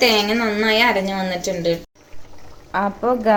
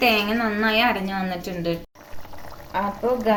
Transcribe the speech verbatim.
തേങ്ങ നന്നായി അരഞ്ഞു വന്നിട്ടുണ്ട്. അപ്പോൾ